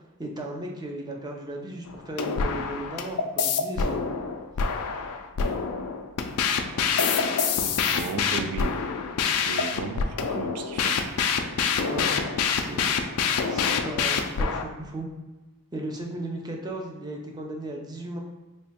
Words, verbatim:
Et t'as un mec, il a perdu la vie juste pour faire une volée d'avant. Faut oublier ça. Et le sept mai deux mille quatorze, il a été condamné à dix-huit mois.